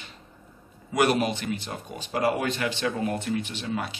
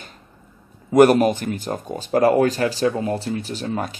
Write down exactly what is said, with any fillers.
with a multimeter, of course, but I always have several multimeters in my kit.